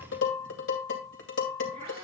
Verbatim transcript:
(no speech)